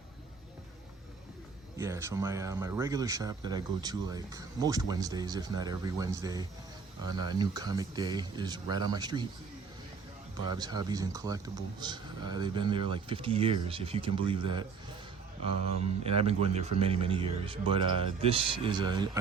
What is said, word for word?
Yeah, so my uh, my regular shop that I go to like most Wednesdays, if not every Wednesday, on a New Comic Day is right on my street. Bob's Hobbies and Collectibles. Uh, they've been there like fifty years, if you can believe that. Um, and I've been going there for many, many years. But uh, this is a,